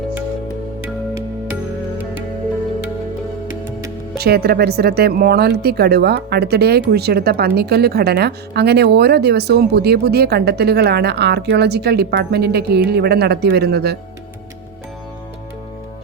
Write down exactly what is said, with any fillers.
ക്ഷേത്ര പരിസരത്തെ മോണോലിത്തിക് കടുവ, അടുത്തിടെയായി കുഴിച്ചെടുത്ത പന്നിക്കല്ല് ഘടന, അങ്ങനെ ഓരോ ദിവസവും പുതിയ പുതിയ കണ്ടെത്തലുകളാണ് ആർക്കിയോളജിക്കൽ ഡിപ്പാർട്ട്മെന്റിന്റെ കീഴിൽ ഇവിടെ നടത്തിവരുന്നത്.